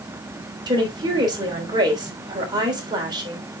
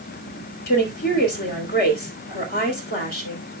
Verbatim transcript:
Turning furiously on Grace, her eyes flashing,